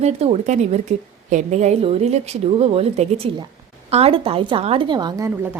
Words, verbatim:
എടുത്ത് കൊടുക്കാൻ ഇവർക്ക് എൻ്റെ കയ്യിൽ ഒരു ലക്ഷം രൂപ പോലും തികച്ചില്ല. അടുത്ത ആഴ്ച ആടിനെ വാങ്ങാനുള്ളതാ.